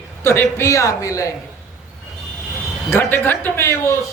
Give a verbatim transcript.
तो ये पिया मिलेंगे। घट घट में वो